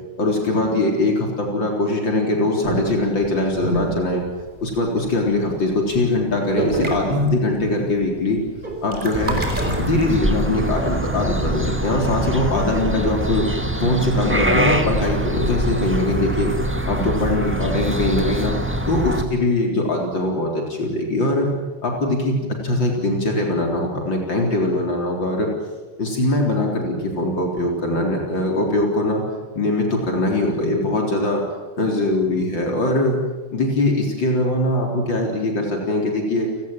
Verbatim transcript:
और उसके बाद ये एक हफ्ता पूरा कोशिश करें कि रोज़ साढ़े छह घंटा ही चलाएँ, उससे ज़्यादा ना चलाएँ। उसके बाद उसके अगले हफ्ते इसको छह घंटा करें, इसे आधे-आधे घंटे करके वीकली आप जो है धीरे-धीरे जो अपनी एक आदत आदत बदल सकते हैं। और साथ ही वो आधा घंटा जो आप फ़ोन से काम कर रहे हैं, पढ़ाई तो इससे कहीं न कहीं देखिए आप जो पढ़ नहीं पा रहे हैं कहीं न कहीं ना, तो उसकी भी एक जो आदत है वो बहुत अच्छी हो जाएगी। और आपको देखिए एक अच्छा-सा एक दिनचर्या बनाना होगा, अपना एक टाइम टेबल बनाना होगा और सीमाएँ बनाकर देखिए फ़ोन का उपयोग करना न अ, उपयोग को ना नियमित तो करना ही होगा, ये बहुत ज़्यादा अ, ज़रूरी है। और देखिए इसके अलावा ना आप क्या ये कर सकते हैं कि देखिए